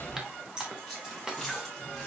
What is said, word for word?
(no speech)